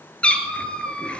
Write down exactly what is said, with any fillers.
(no speech)